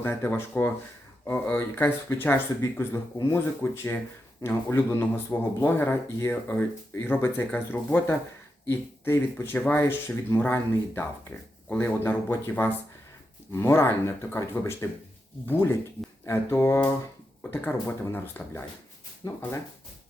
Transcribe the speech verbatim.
знаєте, важко, якась включаєш собі якусь легку музику чи улюбленого свого блогера і, і робиться якась робота, і ти відпочиваєш від моральної давки. Коли от на роботі вас морально, то кажуть, вибачте, булять, то така робота вона розслабляє. Ну, але